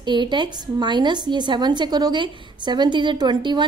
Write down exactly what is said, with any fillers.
eight x minus ये seven से करोगे, सेवन थ्री से ट्वेंटी वन,